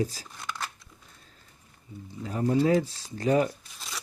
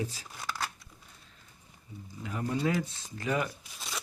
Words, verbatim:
Гаманець для